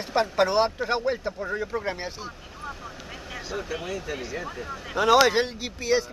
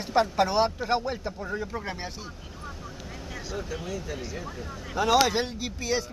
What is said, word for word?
Para, para no dar toda esa vuelta, por eso yo programé así. Usted es muy inteligente. No, no, es el G P S.